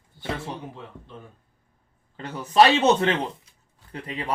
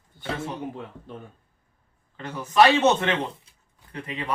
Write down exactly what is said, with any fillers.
그래서 이건 뭐야 너는? 그래서 사이버 드래곤 그 되게